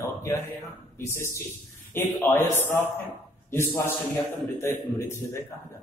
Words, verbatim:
और क्या है यहाँ विशेष चीज, एक अयस्क रॉक है जिसको ऑस्ट्रेलिया का मृत मृत हृदय कहा जाता है।